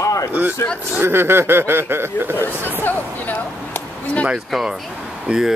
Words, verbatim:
Five or six. Let's just hope, you know. It's a nice car. Yeah.